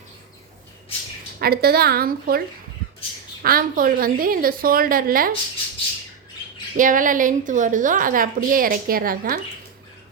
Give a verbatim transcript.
அடுத்தது arm whole. Arm whole வந்து இந்த ஷோல்டரில் எவ்வளோ லென்த் வருதோ அதை அப்படியே இறக்கிடுறது தான்.